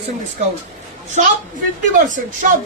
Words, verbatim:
discount সব fifty percent সব